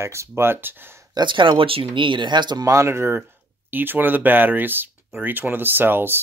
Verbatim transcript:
but that's kind of what you need. It has to monitor each one of the batteries, or each one of the cells,